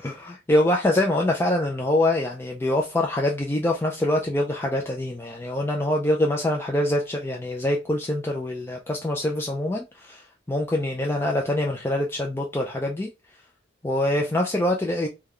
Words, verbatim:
يبقى احنا زي ما قلنا فعلا ان هو يعني بيوفر حاجات جديدة وفي نفس الوقت بيلغي حاجات قديمة. يعني قلنا ان هو بيلغي مثلا حاجات زي التش- يعني زي الكول سنتر والكاستمر سيرفيس عموما، ممكن ينقلها نقلة تانية من خلال الشات بوت والحاجات دي. وفي نفس الوقت